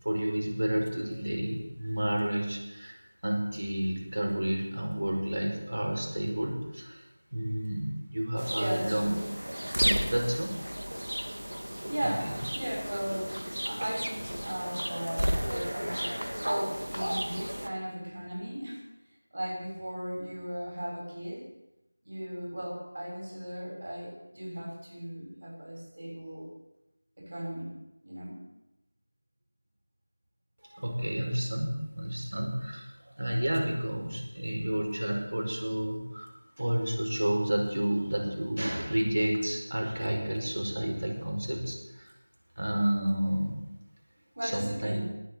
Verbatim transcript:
For you, it's better to delay marriage until career and work life are stable. Mm, you have a Yeah, long. true. That's true. Yeah, Okay. yeah. Well, I I think, uh, that, for example, well, in this kind of economy, like before you uh, have a kid, you well, I consider I do have to have a stable economy. You know. Okay, understand. Understand. Uh, yeah, because uh, your child also also shows that you that you reject archaical societal concepts. Um, What does it Sometimes mean?